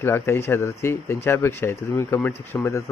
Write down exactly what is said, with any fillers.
लाख त्र्याऐंशी हजाराची त्यांची अपेक्षा आहे. तर तुम्ही कमेंट सेक्शनमध्ये